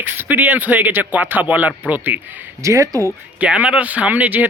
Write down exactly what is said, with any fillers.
experience হয়ে গেছে কথা বলার প্রতি, যেহেতু ক্যামেরার সামনে যেহেতু